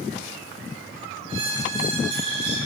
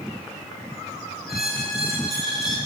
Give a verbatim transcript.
(no speech)